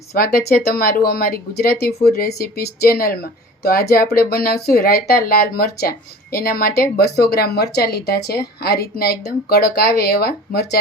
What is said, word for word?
સ્વાગત છે તમારું અમારી ગુજરાતી ફૂડ રેસિપીસ ચેનલમાં। તો આજે આપણે બનાવશું રાયતા લાલ મરચાં। એના માટે બસો ગ્રામ મરચાં લીધા છે। આ રીતના એકદમ કડક આવે એવા મરચાં